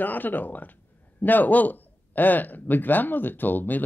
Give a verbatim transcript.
started all that? No, well, uh, my grandmother told me that